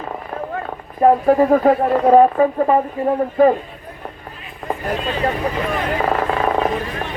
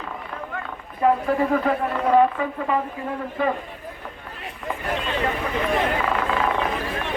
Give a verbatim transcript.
शांततेचं सहकार्य करा. पंच बाद केल्यानंतर